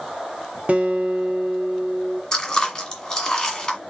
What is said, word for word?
(no speech)